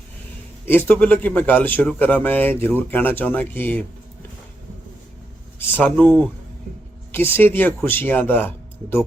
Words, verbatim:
ਇਸ ਤੋਂ ਪਹਿਲਾਂ ਕਿ ਮੈਂ ਗੱਲ ਸ਼ੁਰੂ ਕਰਾਂ, ਮੈਂ ਜ਼ਰੂਰ ਕਹਿਣਾ ਚਾਹੁੰਦਾ ਕਿ ਸਾਨੂੰ ਕਿਸੇ ਦੀਆਂ ਖੁਸ਼ੀਆਂ ਦਾ ਦੁੱਖ